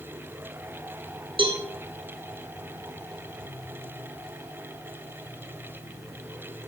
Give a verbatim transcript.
(no speech)